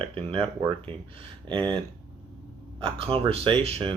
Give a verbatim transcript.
and networking, and a conversation